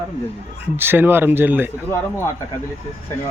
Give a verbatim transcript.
శనివారం జల్లి శుక్రవారం అట్లా కదిలిచ్చేసి శనివారం